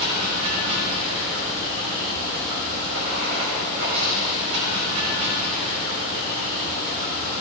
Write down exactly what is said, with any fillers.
(no speech)